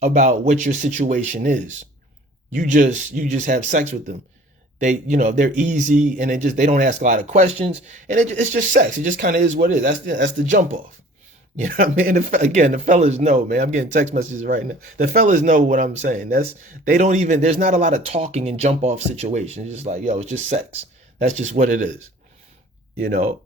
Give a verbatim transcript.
about what your situation is. You just you just have sex with them. They, you know, they're easy and they just they don't ask a lot of questions, and it, it's just sex. It just kind of is what it is. That's the, that's the jump off. You know what I mean? The, again, the fellas know, man. I'm getting text messages right now. The fellas know what I'm saying. That's they don't even. There's not a lot of talking in jump off situations. It's just like, yo, it's just sex. That's just what it is. You know,